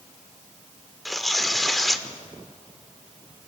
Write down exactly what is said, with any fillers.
(no speech)